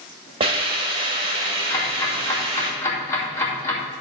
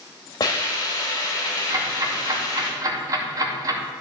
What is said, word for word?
(no speech)